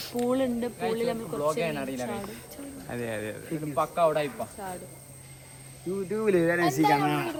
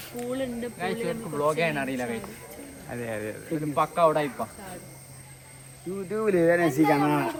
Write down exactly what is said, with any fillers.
പൂളുണ്ട്, പൂളിൽ അതെ അതെ പക്ക യൂട്യൂബില്